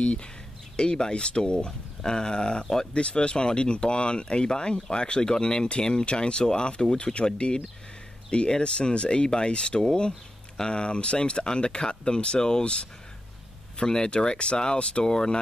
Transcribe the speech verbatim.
eBay store. Uh, I, this first one I didn't buy on eBay. I actually got an M T M chainsaw afterwards, which I did. The Edison's eBay store um, seems to undercut themselves from their direct sales store, and